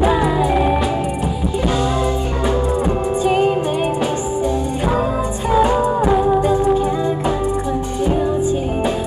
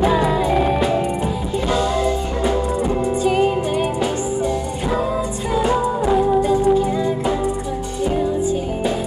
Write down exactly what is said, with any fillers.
ที่ไม่มีเศษขอเธอเป็นแค่คนคนเดียวที่